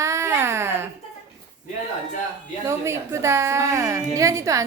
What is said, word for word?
리안이도 앉아. 리안이 너무 이쁘다. 리안이도 앉아.